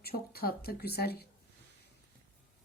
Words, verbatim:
Çok tatlı, güzel